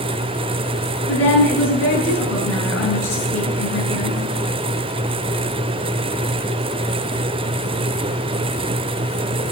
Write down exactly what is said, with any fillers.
For them, it was a very difficult matter on which to speak in her hearing.